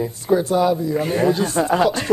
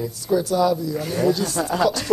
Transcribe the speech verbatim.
It's great to have you. I mean, we'll just